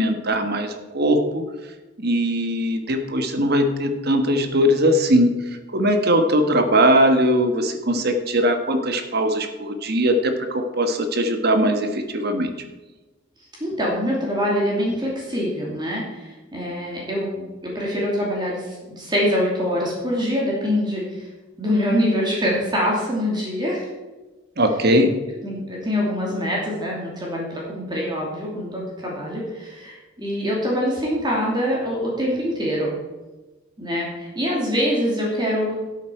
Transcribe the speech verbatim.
movimentar mais o corpo e depois você não vai ter tantas dores assim. Como é que é o teu trabalho? Você consegue tirar quantas pausas por dia, até para que eu possa te ajudar mais efetivamente? Então, o meu trabalho ele é bem flexível, né. Eh, eu eu prefiro trabalhar de s de seis a oito horas por dia, depende do meu nível de cansaço no dia. Ok. Eu tenho eu tenho algumas metas, né, no trabalho para cumprir, óbvio, como todo trabalho. E eu trabalho sentada o o tempo inteiro, né. E às vezes eu quero